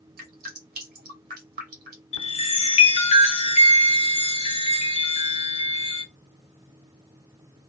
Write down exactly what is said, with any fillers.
(no speech)